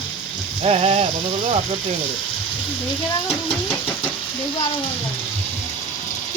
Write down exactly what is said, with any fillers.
হ্যাঁ হ্যাঁ বন্ধ করে দাও, আপলোড করে নেবে। দেখে রাখো দু মিনিট, দেখবো আরো ভালো লাগবে।